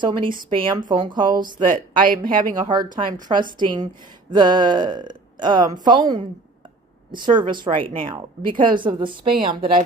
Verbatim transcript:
so many spam phone calls that I'm having a hard time trusting the um, phone service right now because of the spam that I've